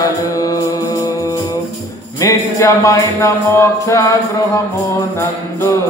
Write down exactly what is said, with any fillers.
నిత్యమైన మోక్ష గృహము నందు